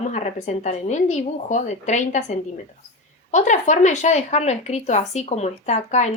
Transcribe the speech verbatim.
vamos a representar en el dibujo de treinta centímetros. Otra forma es ya dejarlo escrito así como está acá en